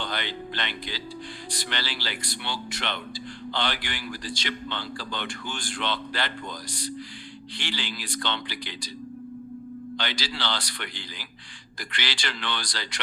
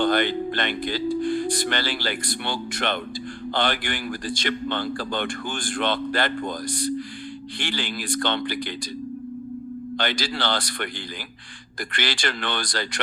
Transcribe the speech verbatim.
hide blanket, smelling like smoked trout, arguing with the chipmunk about whose rock that was. Healing is complicated. I didn't ask for healing. The Creator knows I tried.